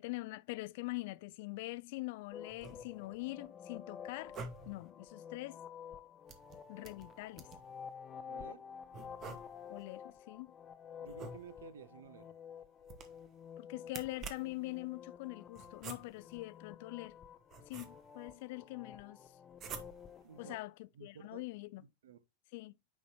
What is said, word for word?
tener una, pero es que imagínate, sin ver, sin oler, sin oír, sin tocar, no, esos tres revitales. Oler, sí. ¿Por qué me quedaría sin oler? Porque es que oler también viene mucho con el gusto. No, pero sí, de pronto oler, sí, puede ser el que menos, o sea, que pudiera uno vivir, ¿no? Sí.